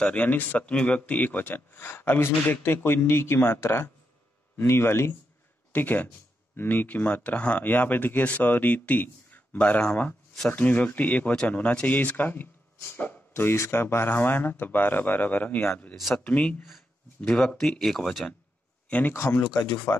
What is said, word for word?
सत्तर, यानी सतवीं विभक्ति एक वचन। अब इसमें देखते हैं कोई नी की मात्रा, नी वाली, ठीक है, नी की मात्रा, हाँ यहाँ पे देखिए सरीति बारहवां, सतवीं विभक्ति एक वचन होना चाहिए इसका, तो इसका बारहवां है ना, तो बारह बारह बारह याद हो जाए, सतवीं विभक्ति एक वचन, यानी हम लोग का जो